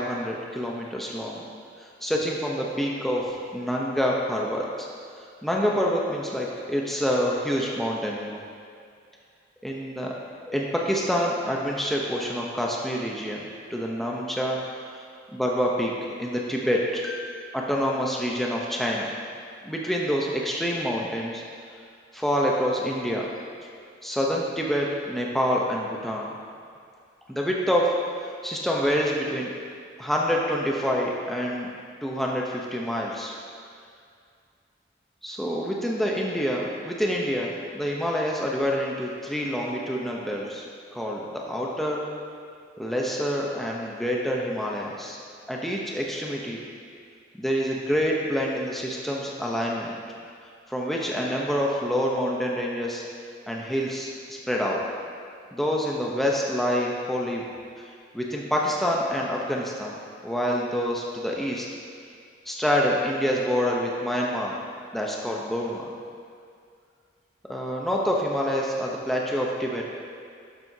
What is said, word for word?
hundred kilometers long, stretching from the peak of Nanga Parbat. Nanga Parbat means like it's a huge mountain, you know. In uh, in Pakistan, administered portion of Kashmir region to the Namcha Barwa Peak in the Tibet autonomous region of China. Between those extreme mountains fall across India, southern Tibet, Nepal, and Bhutan. The width of system varies between one hundred twenty-five and two hundred fifty miles. So within the India, within India, the Himalayas are divided into three longitudinal belts called the Outer, Lesser, and Greater Himalayas. At each extremity, there is a great blend in the system's alignment, from which a number of lower mountain ranges and hills spread out. Those in the west lie wholly within Pakistan and Afghanistan, while those to the east straddle India's border with Myanmar, that's called Burma. Uh, north of Himalayas are the plateau of Tibet,